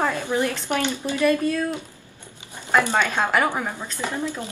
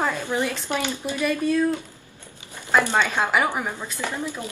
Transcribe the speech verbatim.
I really explained Blue Debut. I might have. I don't remember because it's been like a